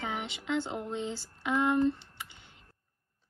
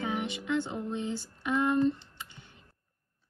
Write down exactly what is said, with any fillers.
stash as always. Um